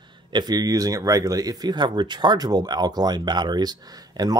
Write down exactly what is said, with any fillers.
if you're using it regularly. If you have rechargeable alkaline batteries, and